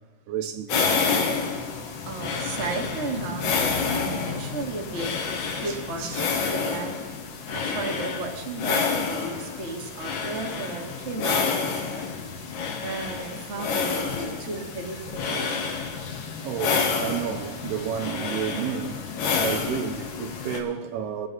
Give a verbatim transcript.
recently? Uh, Cypher, huh? I'm actually a bit responsive to A I. Started watching the space opera for three months ago, and found it a bit too predictable. Oh, I know the one you mean. I agree. It felt uh,